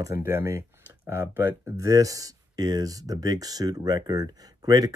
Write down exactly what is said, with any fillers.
and Demi. Uh, but this is the Big Suit record. Great